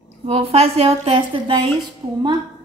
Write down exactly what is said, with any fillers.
Vou fazer o teste da espuma.